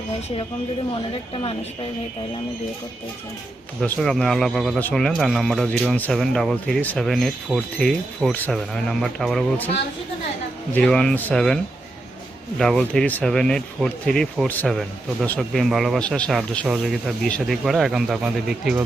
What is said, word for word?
ভাই সেরকম যদি মনের একটা মানুষ পাই ভাই তাহলে আমি বিয়ে করতে চাই। দর্শক আপনারা আল্লাহ পাকের কথা শুনলেন, তার নাম্বারটা zero one seven double three seven eight four three four seven. আমি নাম্বারটা আবারও বলছি zero one seven double three seven eight four three four seven. তো দর্শক প্রেম ভালোবাসা সাহায্য সহযোগিতা বিয়ে শাদী করা এখন তো আপনাদের ব্যক্তিগত